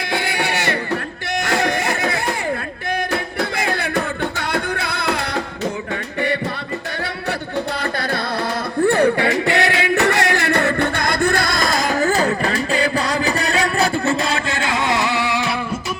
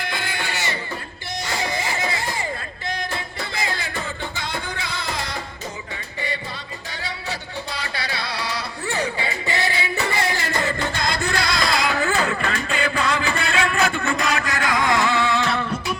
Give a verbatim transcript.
ఓటంటే రెండు వేల నోటు కాదురా, ఓటంటే భావితరం బ్రతుకు బాటరా. డబ్బుకు